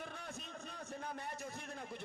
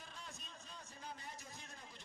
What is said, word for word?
करना सी मैच उसी दिन